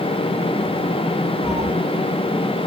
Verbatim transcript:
(no speech)